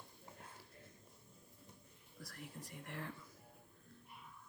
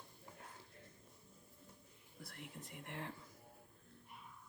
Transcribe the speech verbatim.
So you can see there.